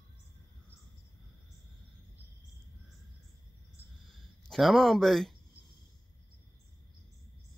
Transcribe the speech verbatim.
Come on, baby.